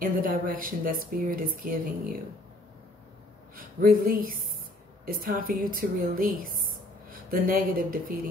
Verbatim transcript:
in the direction that Spirit is giving you. Release. It's time for you to release the negative, defeating